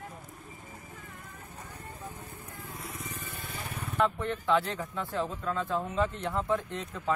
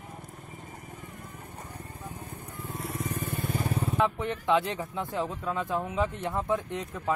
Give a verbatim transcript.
आपको एक ताज़ा घटना से अवगत कराना चाहूँगा कि यहाँ पर एक